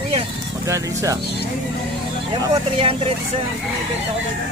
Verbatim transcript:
Kuya. Magkano isa? Yan po, three hundred isa. Binibenta ko dito.